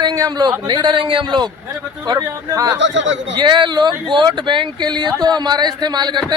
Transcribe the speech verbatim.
करेंगे हम लोग, नहीं डरेंगे हम लोग। और हाँ, ये लोग वोट बैंक के लिए तो हमारा इस्तेमाल करते हैं।